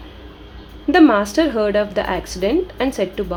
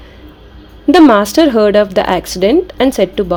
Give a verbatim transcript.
The master heard of the accident and said to Bob,